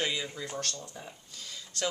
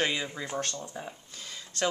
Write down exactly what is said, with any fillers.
show you a reversal of that.